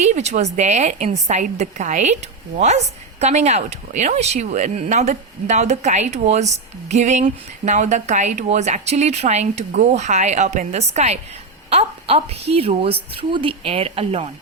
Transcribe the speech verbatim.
which was there inside the kite was coming out. You know, she now the now the kite was giving. Now the kite was actually trying to go high up in the sky. Up, up he rose through the air alone.